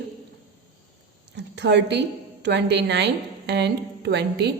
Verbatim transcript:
thirty, twenty-nine and twenty.